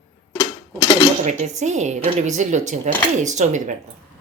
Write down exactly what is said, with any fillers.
Cooker మూత పెట్టేసి రెండు విజిల్లు వచ్చిన తర్వాత స్టవ్ మీద పెడతాం.